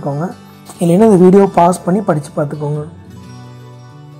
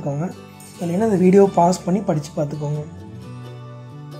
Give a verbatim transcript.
இல்லைன்னா இந்த video pass பண்ணி படித்து பார்த்துக்கோங்க.